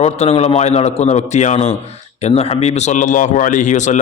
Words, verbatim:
പ്രവർത്തനങ്ങളുമായി നടക്കുന്ന വ്യക്തിയാണ് എന്ന് ഹബീബ് സല്ലല്ലാഹു അലൈഹി വസല്ലം